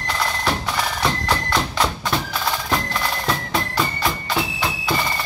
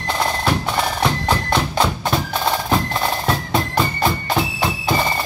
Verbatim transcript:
(no speech)